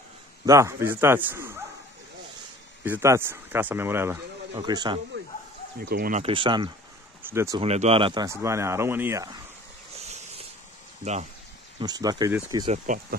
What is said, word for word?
Da, vizitați. Vizitați Casa Memorială Ocrișan. Din comuna Crișan, județul Hunedoara, Transilvania, România. Da, nu știu dacă e deschisă poarta.